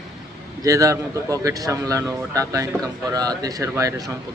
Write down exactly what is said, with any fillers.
যে যার মতো পকেট সামলানো, টাকা ইনকাম করা, দেশের বাইরে সম্পদ